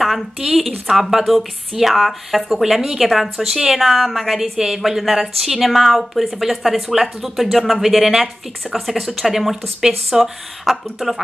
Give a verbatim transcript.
importanti il sabato, che sia esco con le amiche, pranzo, cena, magari se voglio andare al cinema, oppure se voglio stare sul letto tutto il giorno a vedere Netflix, cosa che succede molto spesso, appunto lo faccio